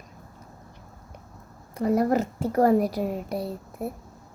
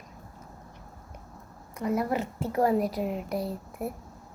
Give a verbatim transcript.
നല്ല വൃത്തിക്ക് വന്നിട്ടുണ്ട് ഇത്.